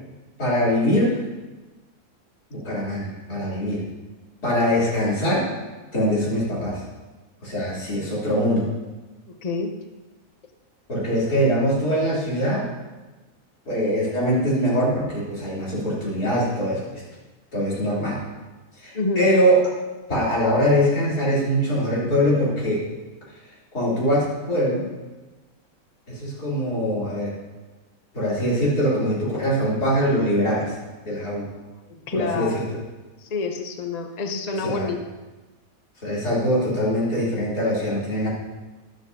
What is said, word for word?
para vivir, Bucaramanga, para vivir. Para descansar, de donde son mis papás. O sea, sí es otro mundo. Ok. Porque es que, digamos, tú en la ciudad, pues realmente es mejor porque pues, hay más oportunidades y todo eso, pues, todo es normal. Uh-huh. Pero para, a la hora de descansar es mucho mejor el pueblo porque cuando tú vas al pueblo, eso es como, a ver, por así decirlo, como si tú coges a un pájaro y lo liberaras del jaula, por así Claro. decirlo. Sí, eso suena, eso O suena bonito. sea, o sea, es algo totalmente diferente a la ciudad, no tiene nada